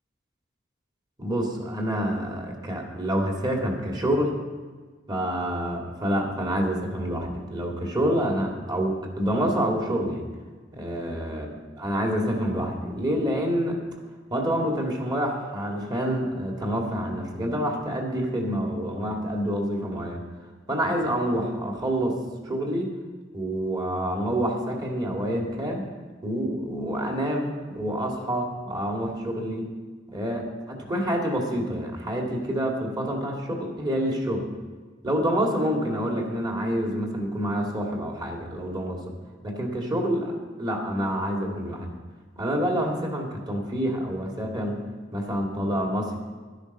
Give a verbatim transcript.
بص انا ك... لو هسافر كشغل ف... فلا فانا عايز اسافر لوحدي. لو كشغل انا او ك- دراسه او شغل يعني، آه... انا عايز اسافر لوحدي. ليه؟ لان وانت برضه انت مش رايح علشان ترفه عن نفسك، انت رايح تأدي خدمه ورايح تأدي وظيفه معينه. فانا عايز اروح اخلص شغلي واروح سكني او ايا كان و... وانام واصحى واروح شغلي. آه، هتكون حياتي بسيطة، يعني حياتي كده في الفترة بتاعت الشغل هي للشغل. لو دراسة ممكن أقول لك إن أنا عايز مثلا يكون معايا صاحب أو حاجة لو دراسة. لكن كشغل لا، أنا عايز أكون لوحدي. أما بقى لو هسافر كترفيه أو هسافر مثلا طالع مصر،